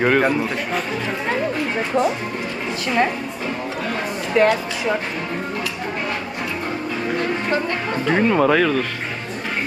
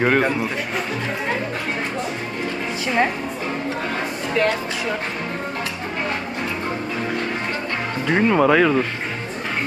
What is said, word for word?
Görüyorsunuz. İçine beyaz tişört. Düğün mü var? Hayırdır?